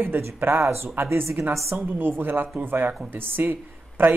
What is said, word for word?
perda de prazo, a designação do novo relator vai acontecer para